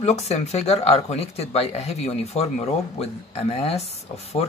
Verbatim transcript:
Blocks in figure are connected by a heavy uniform rope with a mass of four